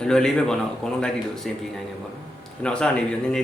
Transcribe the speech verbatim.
လွယ်လေးပဲပေါ့နော်အကုန်လုံးလိုက်တည်လို့အဆင်ပြေနိုင်တယ်ပေါ့နော်ကျွန်တော်အစနေပြီးတော့နည်းနည်း